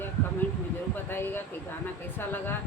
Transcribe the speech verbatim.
Comment में ज़रूर बताइएगा कि गाना कैसा लगा।